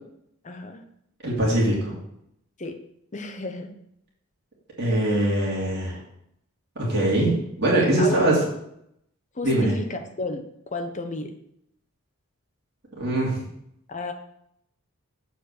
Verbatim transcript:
Ajá. El Pacífico. Sí. Eh, ok. Bueno, eso Ahora, estabas. Dime. justificación. ¿Cuánto mide? Mm, A,